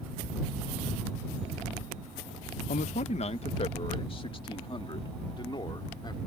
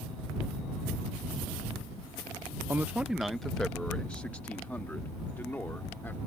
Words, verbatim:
On the twenty-ninth of February, sixteen hundred, Denord, after